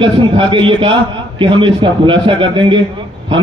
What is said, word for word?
कसम खा के ये कहा कि हम इसका खुलासा कर देंगे। हम